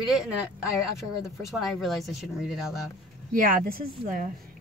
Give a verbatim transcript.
read it, and then I, after I read the first one, I realized I shouldn't read it out loud. Yeah, this is the...